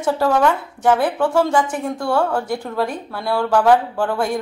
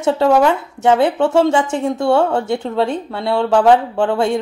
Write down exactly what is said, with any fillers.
ছোট্ট বাবা যাবে, প্রথম যাচ্ছে কিন্তু ও ওর জেঠুর বাড়ি, মানে ওর বাবার বড় ভাইয়ের